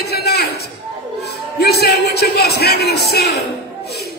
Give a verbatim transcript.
Tonight, you said which of us having a son